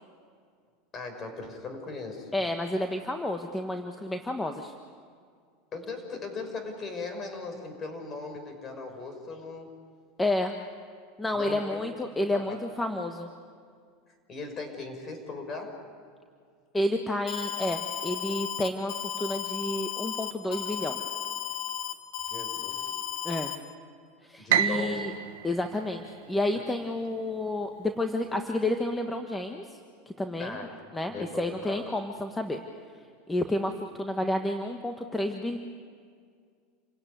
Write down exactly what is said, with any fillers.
Ah, então por isso que eu não conheço. É, mas ele é bem famoso, tem umas músicas bem famosas. Eu devo, ter- eu devo saber quem é, mas não, assim, pelo nome ligando ao rosto, eu não, É. Não, ele é não, não muito, consigo ele é muito falar. famoso. E ele tá em quê? Em sexto lugar? Ele tá em, é, ele tem uma fortuna de um ponto dois bilhão. Jesus. É. De dólar. E exatamente. E aí tem o depois a seguir dele tem o LeBron James, que também, Ah, né? Esse aí não tem nem como não saber. E tem uma fortuna avaliada em um ponto três bi.